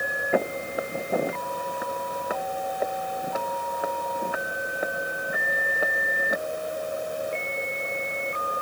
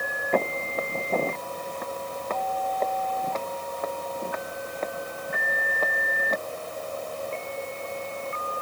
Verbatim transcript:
(no speech)